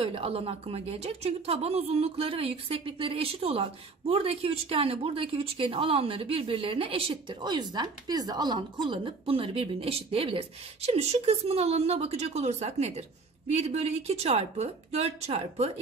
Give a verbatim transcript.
böyle alan aklıma gelecek. Çünkü taban uzunlukları ve yükseklikleri eşit olan buradaki üçgenle buradaki üçgenin alanları birbirlerine eşittir. O yüzden biz de alan kullanıp bunları birbirine eşitleyebiliriz. Şimdi şu kısmın alanına bakacak olursak nedir? bir bölü iki çarpı dört çarpı